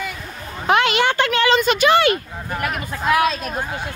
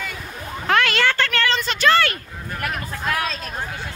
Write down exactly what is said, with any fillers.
Hay, ihatag ni Alonso Joy. Lagi mo sakay kay gusto siya